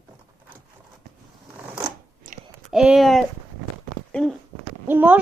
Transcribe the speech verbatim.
Е, і можна